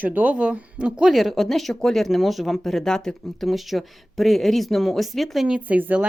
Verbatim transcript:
чудово. Ну, колір, одне, що колір не можу вам передати, тому що при різному освітленні цей зелений